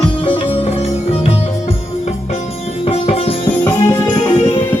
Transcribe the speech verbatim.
(no speech)